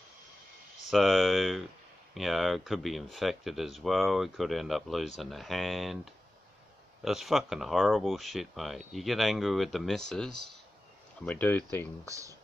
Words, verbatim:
So, you know, it could be infected as well. It could end up losing a hand. That's fucking horrible shit, mate. You get angry with the missus, and we do things